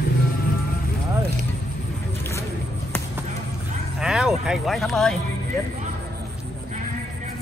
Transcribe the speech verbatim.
Áo hay quá Thắm ơi.